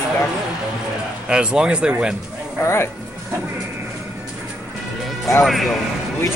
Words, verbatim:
As long as they win. Alright. Battlefield.